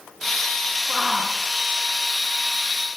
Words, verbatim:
Wow.